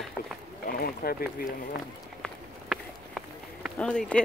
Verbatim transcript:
I don't want to cry big V on the run. Oh, they did.